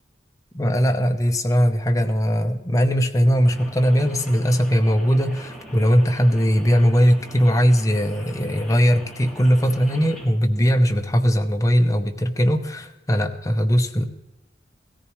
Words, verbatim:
لا لا، دي الصراحة دي حاجة أنا مع إني مش فاهمها ومش مقتنع بيها، بس للأسف هي موجودة. ولو أنت حد بيبيع موبايل كتير وعايز ي- يغير كتير كل فترة يعني، وبتبيع مش بتحافظ على الموبايل أو بتركنه، فلا هدوس في